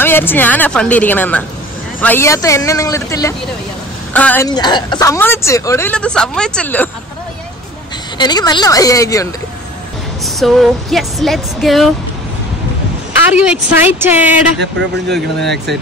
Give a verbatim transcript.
വിചാരിച്ചു ഞാനാ ഫണ്ട് ഇരിക്കണെന്നാ. വയ്യാത്ത എന്നെ നിങ്ങൾ എടുത്തില്ല. ആ സമ്മതിച്ച്, ഒടുവിലത് സമ്മതിച്ചല്ലോ. എനിക്ക് നല്ല വയ്യായികയുണ്ട്. So yes, let's go. Are you excited?